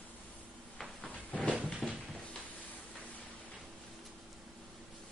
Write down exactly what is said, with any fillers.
(no speech)